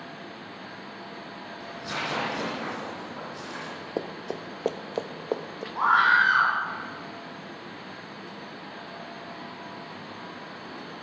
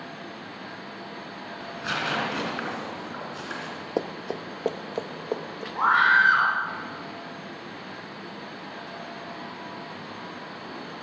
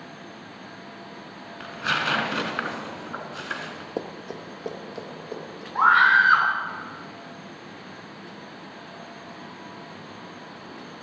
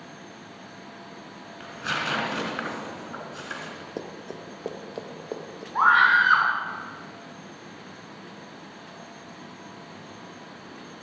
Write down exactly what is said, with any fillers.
(no speech)